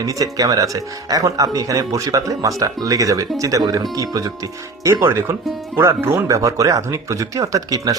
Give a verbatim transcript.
নিচে ক্যামেরা আছে। এখন আপনি এখানে বড়শি পাতলে মাছটা লেগে যাবে। চিন্তা করে দেখুন কি প্রযুক্তি। এরপরে দেখুন ওরা ড্রোন ব্যবহার করে আধুনিক প্রযুক্তি অর্থাৎ কীটনাশক